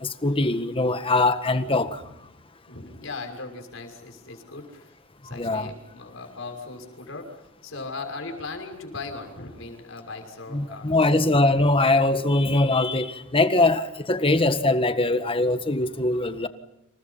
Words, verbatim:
a scooty, you know, uh, and talk. Yeah, Android is nice. It's, it's good. It's actually Yeah. a powerful scooter. So, uh, are you planning to buy one? I mean, uh, bikes or No, cars? I just uh, no. I also, you know, nowadays like uh, it's a crazy stuff. Like uh, I also used to love